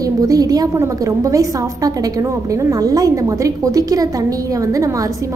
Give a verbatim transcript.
செய்யும்போது இடியாப்பம் நமக்கு ரொம்பவே சாஃப்டாக கிடைக்கணும் அப்படின்னா நல்லா இந்த மாதிரி கொதிக்கிற தண்ணியை வந்து நம்ம அரிசி